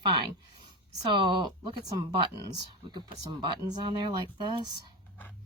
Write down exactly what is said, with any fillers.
fine. So look at some buttons. We could put some buttons on there like this.